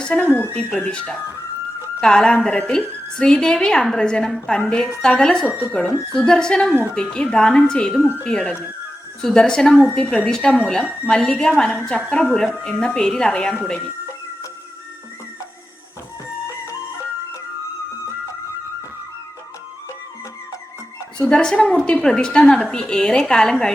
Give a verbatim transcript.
ദർശനമൂർത്തി പ്രതിഷ്ഠ. കാലാന്തരത്തിൽ ശ്രീദേവി ആന്ത്രജനം തന്റെ സകല സ്വത്തുക്കളും സുദർശനമൂർത്തിക്ക് ദാനം ചെയ്തു മുക്തിയടഞ്ഞു. സുദർശനമൂർത്തി പ്രതിഷ്ഠ മൂലം മല്ലികാവനം ചക്രപുരം എന്ന പേരിൽ അറിയാൻ തുടങ്ങി. സുദർശനമൂർത്തി പ്രതിഷ്ഠ നടത്തി ഏറെ കാലം കഴിഞ്ഞു